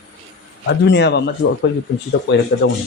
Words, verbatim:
ꯑꯗꯨꯅꯦ ꯍꯥꯏꯕ ꯃꯗꯨ ꯑꯩꯈꯣꯏꯒꯤ ꯄꯨꯟꯁꯤꯗ ꯑꯣꯏꯔꯛꯀꯗꯧꯅꯤ